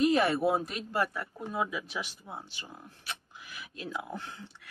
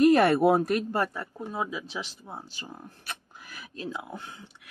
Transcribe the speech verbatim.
Yeah, I wanted, but I could order just one, so, you know,